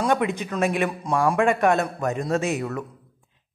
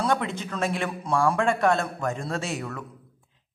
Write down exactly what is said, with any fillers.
മാങ്ങ പിടിച്ചിട്ടുണ്ടെങ്കിലും മാമ്പഴക്കാലം വരുന്നതേയുള്ളൂ.